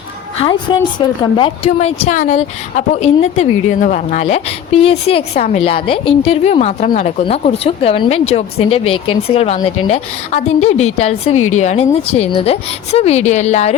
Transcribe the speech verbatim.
Hi friends, welcome back to my channel. അപ്പോൾ ഇന്നത്തെ video എന്ന് പറഞ്ഞാൽ പി എസ് സി എക്സാം ഇല്ലാതെ ഇൻ്റർവ്യൂ മാത്രം നടക്കുന്ന കുറച്ച് ഗവൺമെൻറ് ജോബ്സിൻ്റെ വേക്കൻസികൾ വന്നിട്ടുണ്ട്. അതിൻ്റെ ഡീറ്റെയിൽസ് വീഡിയോ ആണ് ഇന്ന് ചെയ്യുന്നത്. സോ വീഡിയോ എല്ലാവരും